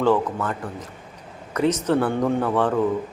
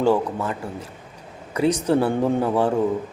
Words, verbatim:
లో ఒక మాట ఉంది, క్రీస్తు నందున్న వారు